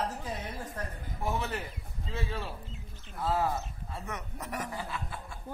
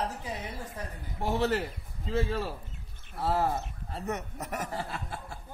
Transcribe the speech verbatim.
ಅದಕ್ಕೆ ಹೇಳಿಸ್ತಾ ಇದ್ದೀನಿ ಬಾಹುಬಲಿ ಕಿವಿ ಕೇಳು. ಆ ಅದು